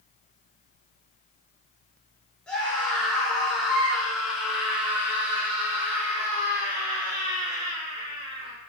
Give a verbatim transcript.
(no speech)